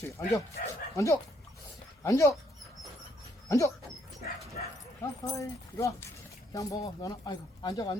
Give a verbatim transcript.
앉아, 앉아, 앉아, 앉아. 아, 어이, 이리 와. 그냥 먹어. 너는, 아이고, 앉아, 앉아.